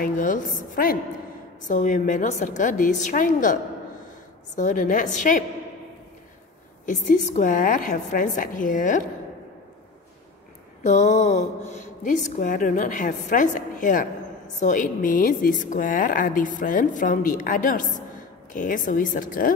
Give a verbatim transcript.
triangle's friend. So we may not circle this triangle. So the next shape. Is this square have friends at here? No, this square do not have friends at here. So it means this square are different from the others. Okay, so we circle